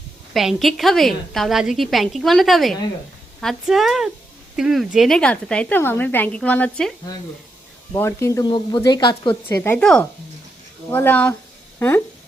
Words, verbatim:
Pancake খাবে? তাহলে আজকে কি প্যানকেক বানাতে হবে? আচ্ছা, তুমি জেনে গেছো তাই তো মামি প্যানকেক বানাচ্ছে? বর কিন্তু মুখ বুঝেই কাজ করছে তাই তো? বলো হ্যাঁ।